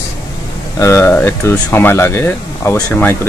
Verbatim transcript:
একটু সময় লাগে, অবশ্যই মাইক্রো